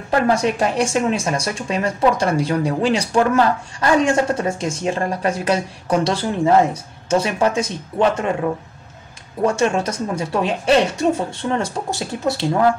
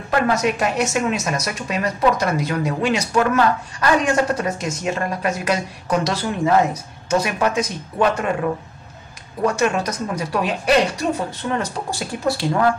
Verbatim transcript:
Palma Seca este lunes a las ocho p m por transmisión de Win Sport Más a Alianza Petrolera, que cierra la clasificación con dos unidades, dos empates y cuatro derrotas. Cuatro derrotas en concepto bien. El triunfo es uno de los pocos equipos que no ha